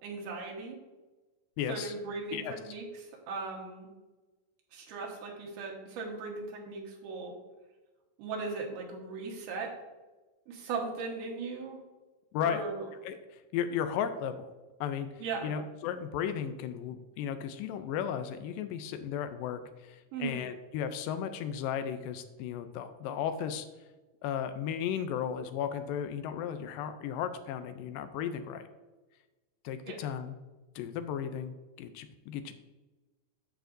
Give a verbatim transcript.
anxiety, Yes. certain breathing Yes. techniques, um, stress, like you said, certain breathing techniques will what is it, like, reset something in you Right. or Eh, your your heart level. I mean, you Yeah. know, certain breathing can l you know, 'cause you don't realize it, you can be sitting there at work, Mhm. and you have so much anxiety 'cause, you know, the the office, uh, mean girl is walking through, and you don't realize your heart your heart's pounding, you're not breathing right. Take the Yeah. time, do the breathing, get you get you